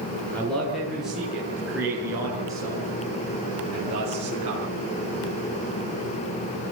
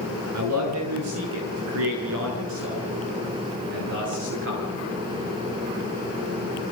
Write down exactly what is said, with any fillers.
I love him who seeketh to create beyond himself, and thus succumb.